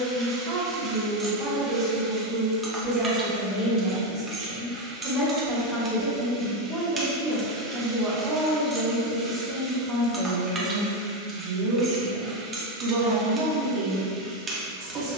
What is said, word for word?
what you try to do with one of those people who presents with the main man position, commenced by contradicting a point of view, and who are always ready to sustain contrary things when you see them, you will have no behavior.